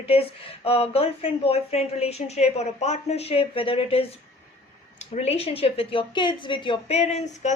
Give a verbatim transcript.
it is a girlfriend boyfriend relationship or a partnership, whether it is relationship with your kids, with your parents,